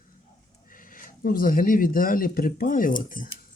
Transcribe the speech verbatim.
Ну, взагалі, в ідеалі припаювати.